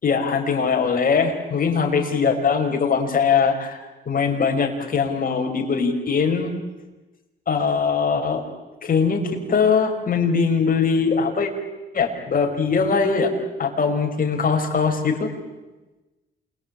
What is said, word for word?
Iya, hunting oleh-oleh, mungkin sampai siang gitu kalau misalnya lumayan banyak yang mau dibeliin. Uh, kayaknya kita mending beli apa ya, bakpia lah ya, atau mungkin kaos-kaos gitu.